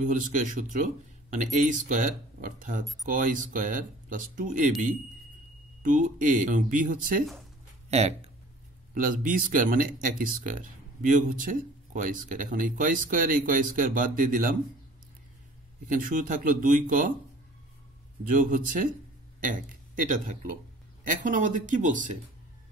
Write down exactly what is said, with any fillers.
Whole square সূত্র মানে a square অর্থাৎ ক square plus two A B two এ এবং b হচ্ছে এক প্লাস b স্কয়ার মানে এক স্কয়ার বিয়োগ হচ্ছে ক স্কয়ার। এখন এই ক স্কয়ার এই ক স্কয়ার বাদ দিয়ে দিলাম, এখানে শুধু থাকলো দুই ক যোগ হচ্ছে এক, এটা থাকলো। এখন আমাদের কি বলছে